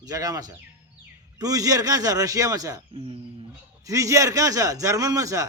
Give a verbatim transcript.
जग्गामा छ। To GR कहाँ छ? रसियामा छ। थ्री जिआर कहाँ छ? जर्मनमा छ।